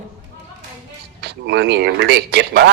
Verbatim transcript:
มือนี่มันเลขเจ็ดบ้า